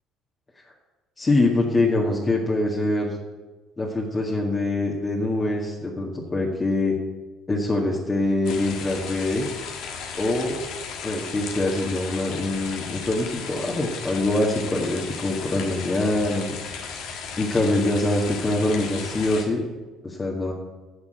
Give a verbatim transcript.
Sí, porque digamos que puede ser la fluctuación de, de nubes, de pronto puede que el sol esté mientras llueve, o puede que esté haciendo una- un, un suavecito bajo, algo básico, algo así como por las mañanas. En cambio, ya sabes que con las hormigas sí o sí, o sea, no.